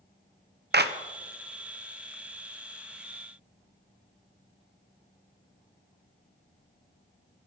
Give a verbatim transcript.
(no speech)